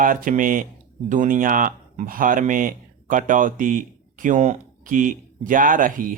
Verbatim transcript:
मार्च में दुनिया भर में कटौती क्यों की जा रही